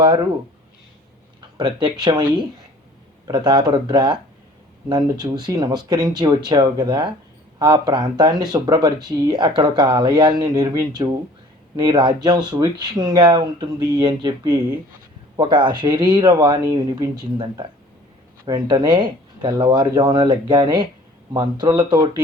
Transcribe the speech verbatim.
వారు ప్రత్యక్షమయ్యి, ప్రతాపరుద్ర, నన్ను చూసి నమస్కరించి వచ్చావు కదా, ఆ ప్రాంతాన్ని శుభ్రపరిచి అక్కడ ఒక ఆలయాన్ని నిర్మించు, నీ రాజ్యం సుభిక్షంగా ఉంటుంది అని చెప్పి ఒక అశరీర వాణి వినిపించిందంట. వెంటనే తెల్లవారుజామున లెగ్గానే మంత్రులతోటి